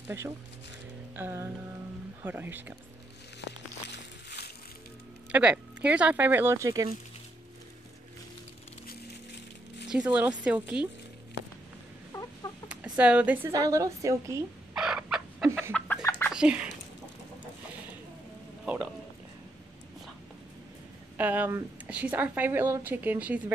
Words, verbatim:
special. Um, hold on, here she comes. Okay, here's our favorite little chicken. She's a little Silky. So this is our little Silky. she, hold on. Stop. Um, she's our favorite little chicken. She's very